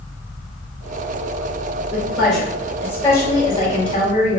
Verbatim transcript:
With pleasure, especially as I can tell her